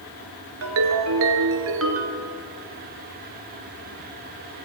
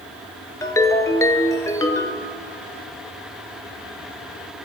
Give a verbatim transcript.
(no speech)